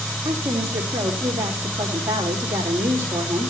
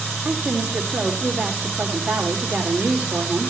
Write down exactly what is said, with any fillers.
I finished it so too. That's the pleasant valley to gather news for him.